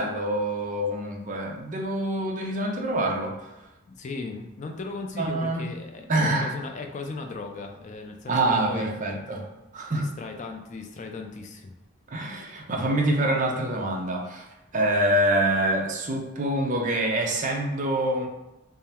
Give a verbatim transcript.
Bello, comunque, devo decisamente provarlo. Sì, non te lo consiglio Ah, perché è, è quasi una, è quasi una droga, eh, nel senso che ah, poi perfetto. ti distrae tanto, ti distrae tantissimo. Ma fammi ti fare un'altra domanda. Eh, suppongo che essendo